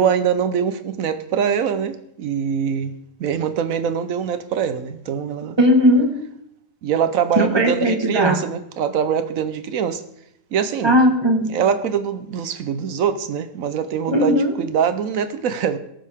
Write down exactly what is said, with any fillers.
eu ainda não dei um, um neto para ela, né? E minha irmã também ainda não deu um neto para ela, né? Então ela... Uhum. E ela trabalha não cuidando de criança, né? Ela trabalha cuidando de criança. E assim, ah, ela cuida do, dos filhos dos outros, né? Mas ela tem vontade uhum. de cuidar do neto dela.